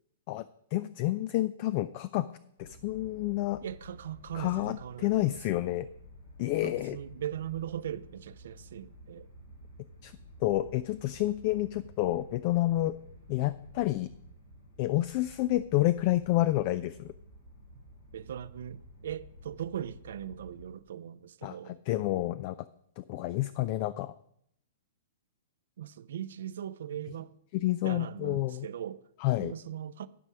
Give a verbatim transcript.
あ、でも全然多分価格ってそんないや、か、か、変わらないです。全然変わら変わってないっないです。すよね。えなんか普通にえベトナムのホテルってめちゃくちゃ安いんで、えちょっと、え、ちょっと真剣にちょっとベトナム、えやっぱり、え、おすすめどれくらい泊まるのがいいです？ベトナム、えっと、どこに行くかにも多分よると思うんですけあ、ど、でも、なんか、どこがいいですかね、なんか、まあ、そのビーチリゾートで言えばリゾーダナンなんですけト、ど、はい。そのパッ